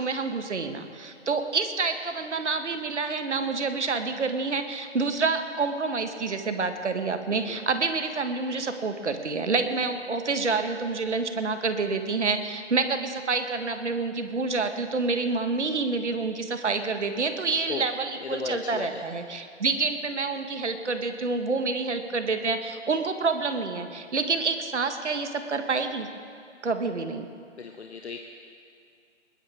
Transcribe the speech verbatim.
में हम घुसे ही ना। तो इस टाइप का बंदा ना भी मिला है, ना मुझे अभी शादी करनी है। दूसरा, कॉम्प्रोमाइज़ की जैसे बात करी आपने, अभी मेरी फैमिली मुझे सपोर्ट करती है। लाइक मैं ऑफिस जा रही हूँ तो मुझे लंच बनाकर दे देती हैं। मैं कभी सफाई करना अपने रूम की भूल जाती हूँ तो मेरी मम्मी ही मेरी रूम की सफाई कर देती हैं। तो ये ओह! लेवल ये तो इक्वल बड़ी अच्छी चलता बात है। रहता है। वीकेंड पे मैं उनकी हेल्प कर देती हूँ, वो मेरी हेल्प कर देते हैं। उनको प्रॉब्लम नहीं है। लेकिन एक सास क्या ये सब कर पाएगी? कभी भी नहीं। बिल्कुल, ये तो